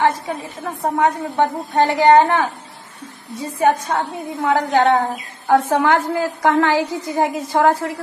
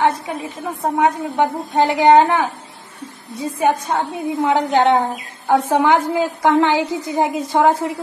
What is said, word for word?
आजकल इतना समाज में बदबू फैल गया है ना, जिससे अच्छा आदमी भी मारल जा रहा है। और समाज में कहना एक ही चीज है कि छोरा छोरी